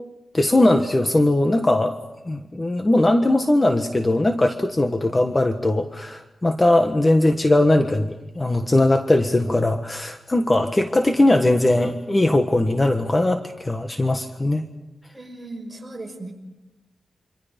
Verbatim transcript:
で、そうなんですよ。その、なんか、んもう何でもそうなんですけど、なんか一つのこと頑張ると、また全然違う何かに、あの、つながったりするから、なんか結果的には全然いい方向になるのかなって気はしますよね。うん、そうですね。